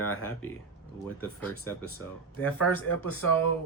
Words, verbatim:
Not happy with the first episode. That first episode